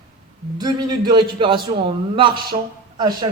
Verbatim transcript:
deux minutes de récupération en marchant à chaque